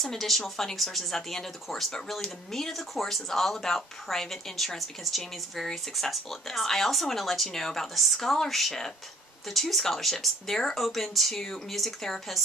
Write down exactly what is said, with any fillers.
some additional funding sources at the end of the course, but really the meat of the course is all about private insurance because Jamie's very successful at this. Now, I also want to let you know about the scholarship, the two scholarships. They're open to music therapists